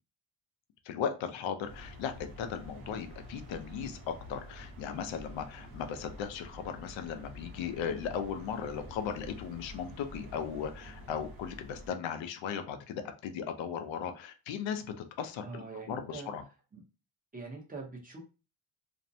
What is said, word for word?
في الوقت الحاضر لأ، ابتدى الموضوع يبقى فيه تمييز أكتر، يعني مثلًا لمّا ما باصدّقش الخبر مثلًا لمّا بييجي آآ لأول مرّة، لو خبر لقيته مش منطقي أو أو كل ك باستنى عليه شوية وبعد كده أبتدي أدوّر وراه، في ناس بتتأثّر آه، يعني بالأخبار أنت بسرعة. يعني أنت بتشوف